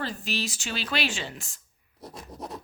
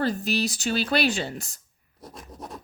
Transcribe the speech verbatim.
these two equations.